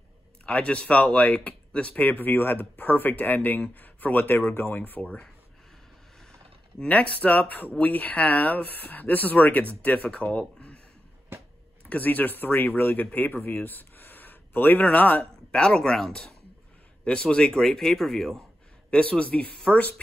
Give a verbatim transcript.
I just felt like this pay-per-view had the perfect ending for what they were going for. Next up, we have... This is where it gets difficult, because these are three really good pay-per-views. Believe it or not, Battleground. This was a great pay-per-view. This was the first